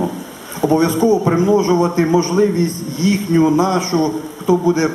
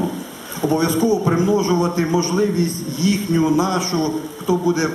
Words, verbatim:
Обов'язково примножувати можливість їхню, нашу, хто буде